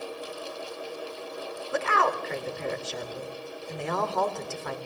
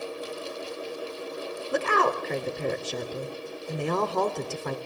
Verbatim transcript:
"Look out!" cried the parrot sharply, and they all halted to find